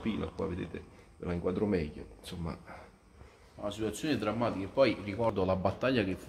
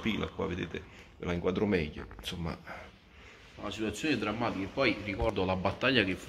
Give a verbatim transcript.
spina, qua vedete ve la inquadro meglio, insomma una situazione drammatica. E poi ricordo la battaglia che fu